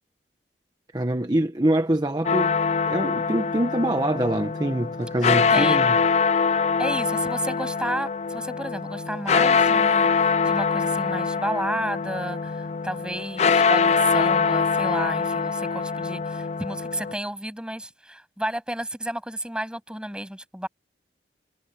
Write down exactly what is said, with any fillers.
Caramba, e no Arcos da Lapa é um, tem, tem muita balada lá, não tem muita casa noturna. Tem. É isso, se você gostar, se você, por exemplo, gostar mais de, de uma coisa assim, mais balada, talvez samba, sei lá, enfim, não sei qual tipo de, de música que você tem ouvido, mas vale a pena se você quiser uma coisa assim mais noturna mesmo, tipo